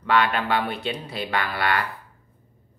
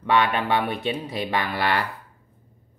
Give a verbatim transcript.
ba trăm ba mươi chín thì bằng là